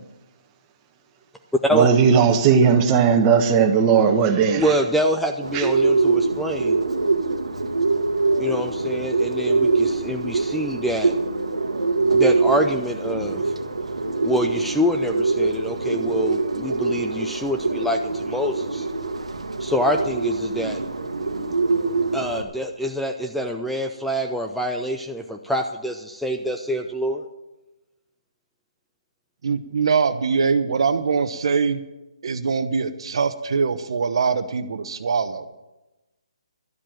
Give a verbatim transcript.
Well, that But would, if you don't see him saying, "Thus said the Lord," what then? well, that would have to be on them to explain. You know what I'm saying? And then we can and we see that that argument of, well, Yeshua never said it. Okay, well, we believe Yeshua to be likened to Moses. So our thing is is that uh that, is that is that a red flag or a violation if a prophet doesn't say "Thus saith the Lord"? No, B A. What I'm going to say is going to be a tough pill for a lot of people to swallow.